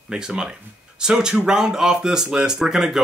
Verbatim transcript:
make some money. So to round off this list, we're gonna go